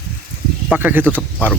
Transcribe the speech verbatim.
পাক্কা খেতে তো পারবো।